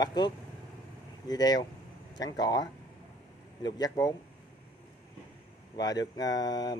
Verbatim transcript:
bắt cước, dây đeo, chắn cỏ, lục giác bốn và được uh,